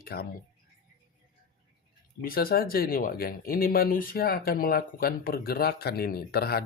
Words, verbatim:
kamu. Bisa saja ini Wak Geng, ini manusia akan melakukan pergerakan ini terhadap